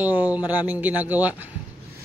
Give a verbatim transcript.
So, maraming ginagawa.